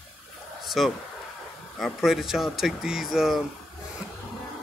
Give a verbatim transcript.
So I pray that y'all take these um